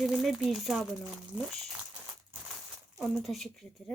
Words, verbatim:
Cebine birisi abone olmuş. Ona teşekkür ederim.